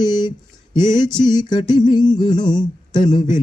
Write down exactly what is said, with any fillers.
ఏ చీకటి మింగును తను